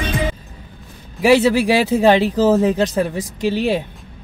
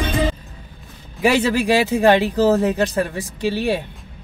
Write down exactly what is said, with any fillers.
guys अभी गए थे गाड़ी को लेकर सर्विस के लिए,